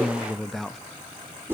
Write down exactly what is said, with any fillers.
with a doubt.